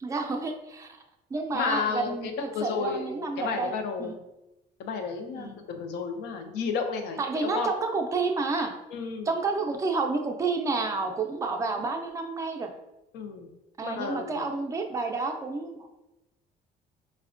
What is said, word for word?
Rồi, nhưng mà Mà cái gần đợt thực vừa sự là rồi, những năm cái gần bài đấy đây viral, ừm. cái bài đấy, ơ, Ừm. đợt vừa rồi đúng là gì động đây trải Tại nghiệm, vì đúng nó không? trong các cuộc thi mà, Ừm. trong các cái cuộc thi hầu như cuộc thi nào cũng bỏ vào bao nhiêu năm nay rồi. Ừm, mà À, nhưng mà cái ông viết bài đó cũng